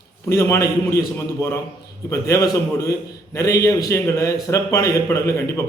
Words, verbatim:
புனிதமான இருமுடியை சுமந்து போகிறோம். இப்போ தேவசமோடு நிறைய விஷயங்களை சிறப்பான ஏற்பாடுகளை கண்டிப்பாக